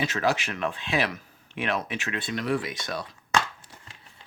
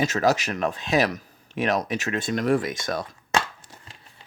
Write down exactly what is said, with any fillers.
introduction of him, you know, introducing the movie. So